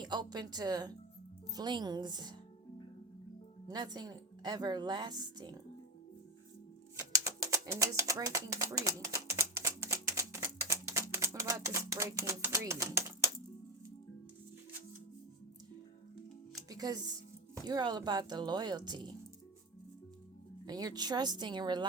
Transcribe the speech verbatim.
open to flings. Nothing everlasting. And this breaking free. What about this breaking free? Because you're all about the loyalty. And you're trusting and relying